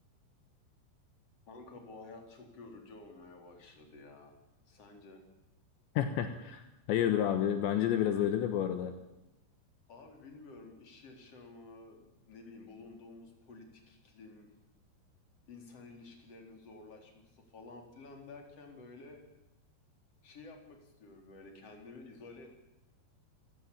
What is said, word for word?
Kanka bu hayat çok yorucu olmaya başladı ya. Sence? Hayırdır abi? Bence de biraz öyle de bu aralar. Abi bilmiyorum iş yaşamı, ne bileyim bulunduğumuz politik iklim, insan ilişkilerinin zorlaşması falan filan derken böyle şey yapmak istiyorum böyle kendimi izole.